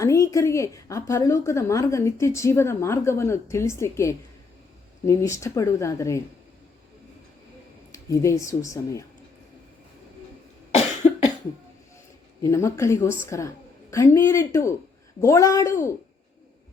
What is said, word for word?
ಅನೇಕರಿಗೆ ಆ ಪರಲೋಕದ ಮಾರ್ಗ, ನಿತ್ಯ ಜೀವದ ಮಾರ್ಗವನ್ನು ತಿಳಿಸಲಿಕ್ಕೆ ನೀನು ಇಷ್ಟಪಡುವುದಾದರೆ ಇದೇ ಸುಸಮಯ. ನಿನ್ನ ಮಕ್ಕಳಿಗೋಸ್ಕರ ಕಣ್ಣೀರಿಟ್ಟು ಗೋಳಾಡು.